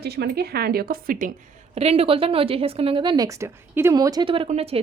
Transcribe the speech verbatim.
వచ్చేసి మనకి హ్యాండ్ యొక్క ఫిట్టింగ్ రెండు కొలతలు నోట్ చేసేసుకున్నాం కదా. నెక్స్ట్ ఇది మోచేతి వరకు ఉన్న చేతి